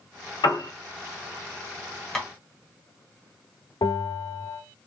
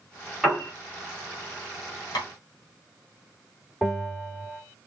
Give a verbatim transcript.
(no speech)